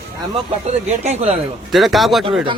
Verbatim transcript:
ଆମ quarter gate କାଇଁ ଖୋଲା ରହିବ? ସେଟା କା କ୍ୱାର୍ଟର ଏଟା?